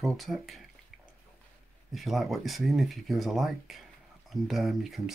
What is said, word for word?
Pro Tech. If you like what you're seeing, if you give us a like, and um, you can